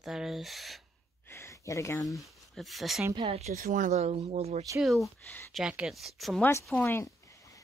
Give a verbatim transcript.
that is, yet again. It's the same patch as one of the World War Two jackets from West Point.